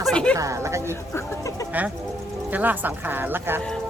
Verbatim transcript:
สังขารแล้วก็อีกฮะจะละสังขารแล้วก็